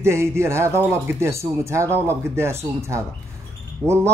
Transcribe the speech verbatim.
قداه يدير هذا والله بقداه سومت هذا والله بقداه سومت هذا والله